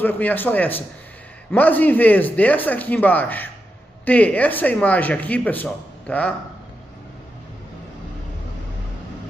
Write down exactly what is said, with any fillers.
vai cunhar só essa. Mas em vez dessa aqui embaixo ter essa imagem aqui, pessoal, tá?